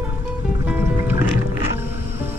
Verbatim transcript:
(no speech)